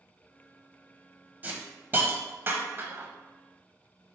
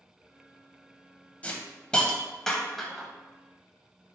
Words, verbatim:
(no speech)